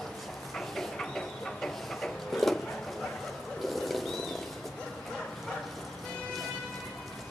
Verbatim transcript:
(no speech)